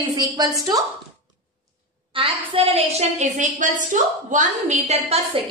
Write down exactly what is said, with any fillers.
is equals to acceleration is equals to one meter per second.